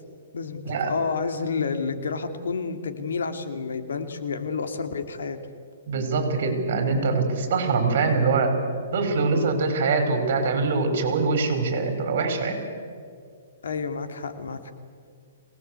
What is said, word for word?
لازم تبقى اه عايز ال- الجراحة تكون تجميل عشان ما يبانش ويعمل له أثر بقية حياته. بالظبط كده، لان انت بتستحرم، فاهم؟ اللي هو طفل ولسه في بدايه حياته وبتاع، تعمل له تشوه وشه، مش هتبقى وحشه يعني. أيوة معاك حق معاك حق.